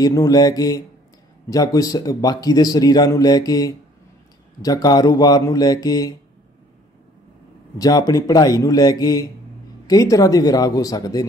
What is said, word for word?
ਸਰੀਰ ਨੂੰ ਲੈ ਕੇ ਜਾਂ ਕੋਈ ਸ ਬਾਕੀ ਦੇ ਸਰੀਰਾਂ ਨੂੰ ਲੈ ਕੇ ਜਾਂ ਕਾਰੋਬਾਰ ਨੂੰ ਲੈ ਕੇ ਜਾਂ ਆਪਣੀ ਪੜ੍ਹਾਈ ਨੂੰ ਲੈ ਕੇ ਕਈ ਤਰ੍ਹਾਂ ਦੇ ਵਿਰਾਗ ਹੋ ਸਕਦੇ ਨੇ।